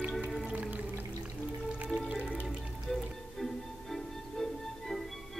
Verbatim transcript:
(no speech)